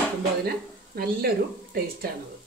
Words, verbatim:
ആകുമ്പോൾ അതിന് നല്ലൊരു ടേസ്റ്റാണത്.